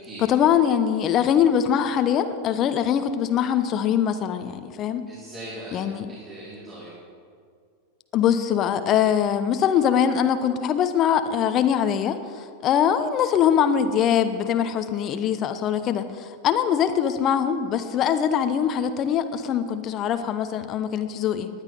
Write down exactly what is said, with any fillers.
فطبعًا يعني الأغاني اللي باسمعها حاليًا غير الأغاني اللي كنت باسمعها من شهرين مثلًا يعني فاهم؟ إزاي بقى؟ يعني إيه ال إيه التغيُّر؟ بُص بقى، آآ مثلًا زمان أنا كنت باحب أسمع أغاني عادية، آآ الناس اللي هم عمرو دياب، تامر حسني، إليسا، أصالة، كده. أنا ما زلت باسمعهم، بس بقى زاد عليهم حاجات تانية أصلًا ما كنتش أعرفها مثلًا أو ما كانتش ذوقي.